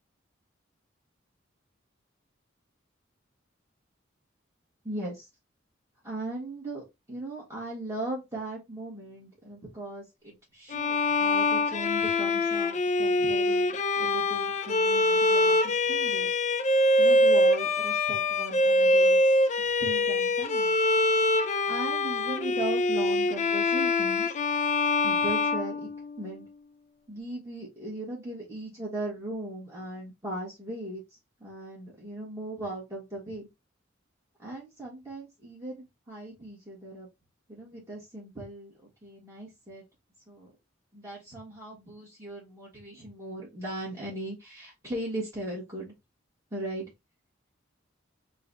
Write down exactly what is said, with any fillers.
Yes. And uh, you know, I love that moment uh, because it shows how the gym becomes a temporary little community of strangers, you know, who all respect one another's space and time. And even without long conversations, people share equipment, give e- you know give each other room and pass weights and you know move out of the way, and sometimes even hype each other up, you know, with a simple, okay, nice set. So that somehow boosts your motivation more than any playlist ever could, right?